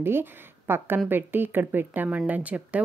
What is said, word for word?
పక్కన పెట్టి ఇక్కడ పెట్టామండి అని చెప్తే